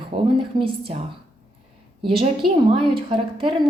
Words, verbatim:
в хованих місцях. Їжаки мають характерний